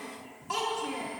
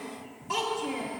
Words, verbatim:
Enter.